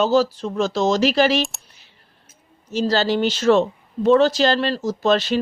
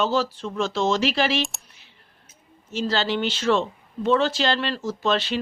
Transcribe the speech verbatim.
জগৎ সুব্রত অধিকারী, ইন্দ্রাণী মিশ্র, বড়ো চেয়ারম্যান উৎপল সিনহা।